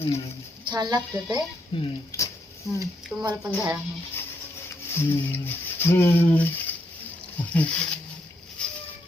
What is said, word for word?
छान लागतं ते. तुम्हाला पण घाला.